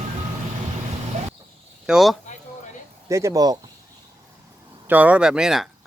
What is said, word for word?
โจเดี๋ยวจะบอกจอดรถแบบนี้น่ะ